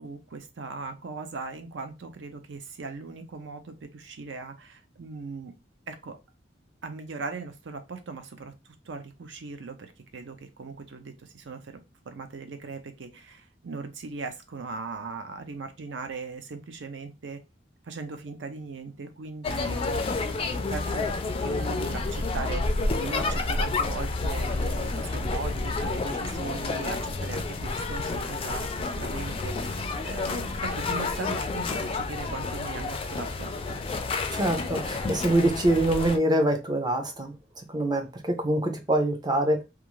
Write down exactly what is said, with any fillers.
su questa cosa, in quanto credo che sia l'unico modo per riuscire a, mhmm, ecco, a migliorare il nostro rapporto, ma soprattutto a ricucirlo, perché credo che comunque, te l'ho detto, si sono fer formate delle crepe che non si riescono a rimarginare semplicemente facendo finta di niente. Quindi cerco di accettare il nostro rapporto, i nostri modi, i nostri pensieri, spero che questo non sia esatto, quindi ecco, dimostrare sempre di dire quanto siamo stata. Certo, e se lui decide di non venire vai tu e basta, secondo me, perché comunque ti può aiutare.